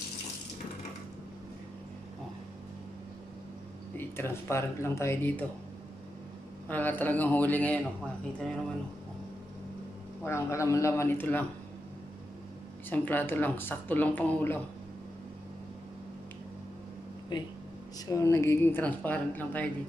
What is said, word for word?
Oh. I-transparent lang tayo dito. Wala talagang huli ngayon. Oh. Makikita nyo naman. Oh. Walang kalaman-laman, ito lang. Isang plato lang. Sakto lang pang ulam. Okay. So, nagiging transparent lang tayo dito.